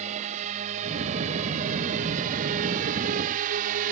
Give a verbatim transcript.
(no speech)